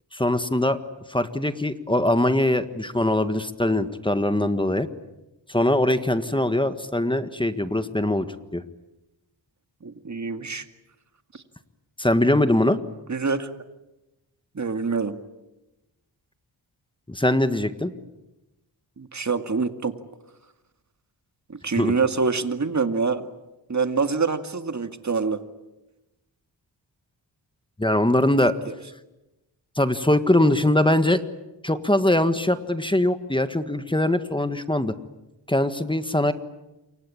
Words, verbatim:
Sonrasında fark ediyor ki o Almanya'ya düşman olabilir Stalin'in tutarlarından dolayı. Sonra orayı kendisine alıyor. Stalin'e şey diyor, burası benim olacak diyor. İyiymiş. Sen biliyor muydun bunu? Güzel. Yok, bilmiyorum. Sen ne diyecektin? Bir şey yaptım, unuttum. İkinci Dünya Savaşı'nda bilmiyorum ya. Yani Naziler haksızdır büyük ihtimalle. Yani onların da tabii soykırım dışında bence çok fazla yanlış yaptığı bir şey yoktu ya. Çünkü ülkelerin hepsi ona düşmandı. Kendisi bir sanayi